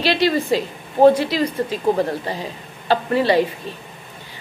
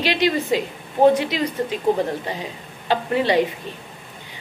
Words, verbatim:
Negative से positive स्थिति को बदलता है अपनी लाइफ की।